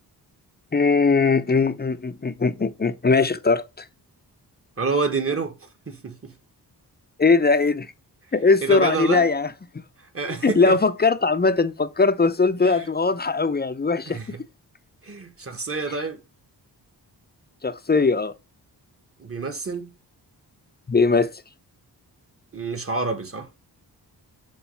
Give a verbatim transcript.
مم، مم، مم، مم، مم، مم، مم. ماشي اخترت. هل هو دينيرو؟ ايه ده ايه ده ايه ايه ده بجد السرعة دي؟ لا والله؟ يا عم. لا فكرت عامة، فكرت بس قلت لا تبقى واضحة قوي يعني وحشة. شخصية طيب؟ شخصية اه. بيمثل؟ بيمثل. مش عربي صح؟